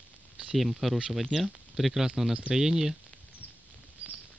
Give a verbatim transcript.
Всем хорошего дня, прекрасного настроения.